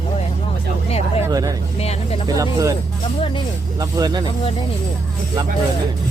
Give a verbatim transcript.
แม่ก็ได้แม่นั่นเป็นลำเพลินลำเพลินได้หนิลำเพลินนั่นนี่ลำเพลินได้หนิลูกลำเพลินนั่น